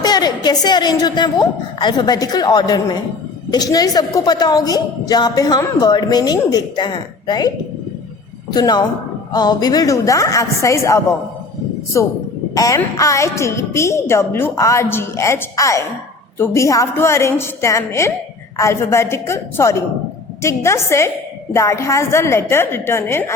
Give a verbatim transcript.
कैसे अरेंज होते हैं वो अल्फाबेटिकल ऑर्डर में। डिक्शनरी सबको पता होगी जहाँ पे हम वर्ड मीनिंग देखते हैं, राइट। तो now we will do the exercise above. So M I T P W R G H I, तो we have to arrange them in alphabetical, sorry, tick the set that has the letter written in